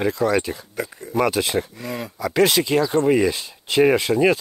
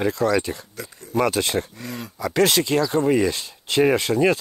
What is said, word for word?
река этих маточных. А персики якобы есть. Череша нет.